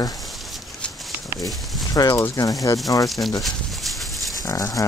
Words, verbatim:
So the trail is going to head north into uh,